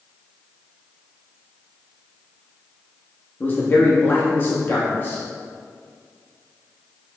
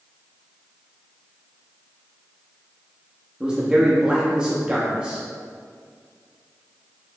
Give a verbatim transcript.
It was the very blackness of darkness.